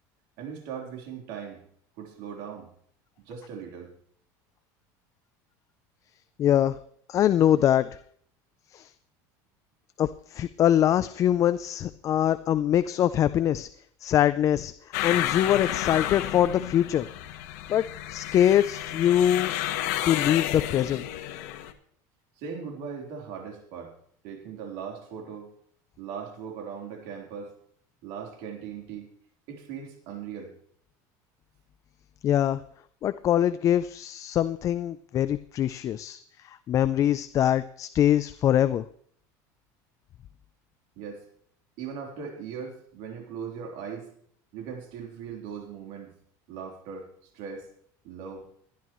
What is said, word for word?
and you start wishing time could slow down just a little. Yeah, I know that. A, f- a last few months are a mix of happiness, sadness, and you are excited for the future, but scares you to leave the present. Saying goodbye is the hardest part. Taking the last photo, last walk around the campus, last canteen tea, it feels unreal. Yeah, but college gives something very precious, memories that stays forever. Yes, even after years, when you close your eyes, you can still feel those moments laughter, stress, love.